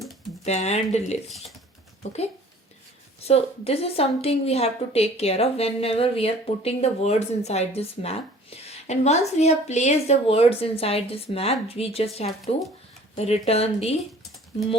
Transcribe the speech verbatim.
banned list. Okay, so this is something we have to take care of whenever we are putting the words inside this map. And once we have placed the words inside this map, we just have to return the